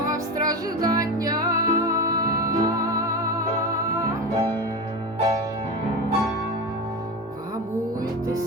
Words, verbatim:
в страждання.